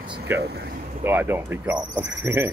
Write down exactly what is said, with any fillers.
ago, though I don't recall.